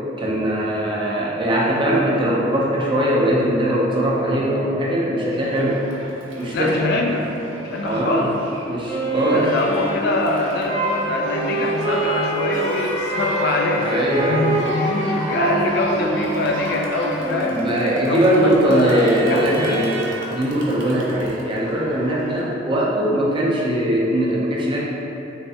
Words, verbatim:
كان يعني إحنا فاهم أنت لو كبرت كده شوية ولقيت الدنيا بتتصرف عليك أكيد مش هتلاقيها حلوة، مش لا مش هتفهم. حلوة، مش حلوة خالص. آه مش بس اه هو كده زي ما هو هينجح بسبب العشوائية والصرف عليه أيوه. أقل جودة فيه فنجح أوي فاهم. ما دي بقى النقطة اللي خلتني دي نقطة ربنا يحميها، يعني الراجل كان نقلة وقته ما كانش ما كانش ناجح.